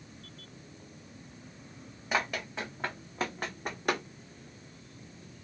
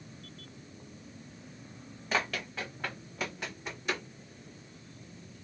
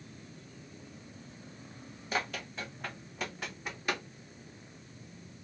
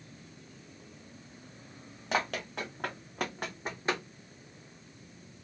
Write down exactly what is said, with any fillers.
(no speech)